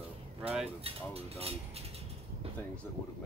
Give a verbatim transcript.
Right. I would have done things that would have made